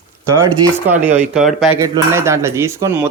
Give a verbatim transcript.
Curd తీసుకోవాలి. ఈ curd ప్యాకెట్లు ఉన్నాయి, దాంట్లో తీసుకొని